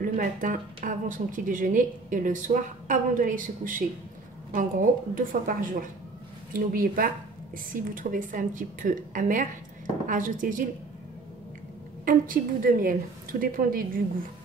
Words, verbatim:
le matin avant son petit déjeuner et le soir avant d'aller se coucher. En gros, deux fois par jour. N'oubliez pas, si vous trouvez ça un petit peu amer, ajoutez-y un petit bout de miel. Tout dépend du goût.